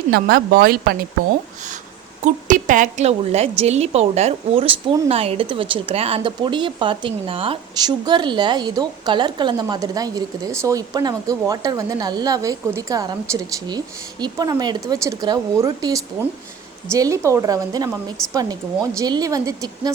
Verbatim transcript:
நம்ம பாயில் பண்ணிப்போம். குட்டி பேக்கில் உள்ள ஜெல்லி பவுடர் ஒரு ஸ்பூன் நான் எடுத்து வச்சுருக்கிறேன். அந்த பொடியை பார்த்திங்கன்னா சுகரில் ஏதோ கலர் கலந்த மாதிரி தான் இருக்குது. ஸோ இப்போ நமக்கு வாட்டர் வந்து நல்லாவே கொதிக்க ஆரம்பிச்சிருச்சு. இப்போ நம்ம எடுத்து வச்சுருக்கிற ஒரு டீஸ்பூன் ஜெல்லி பவுடரை வந்து நம்ம மிக்ஸ் பண்ணிக்குவோம். ஜெல்லி வந்து திக்னஸ்